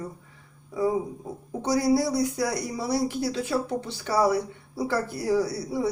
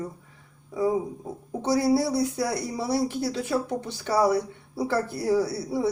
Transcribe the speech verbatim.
укорінилися і маленьких діточок попускали. Ну, як, ну,